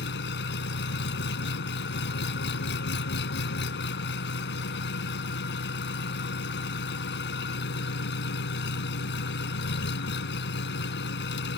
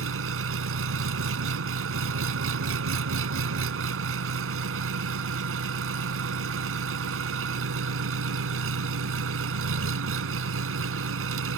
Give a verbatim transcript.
(no speech)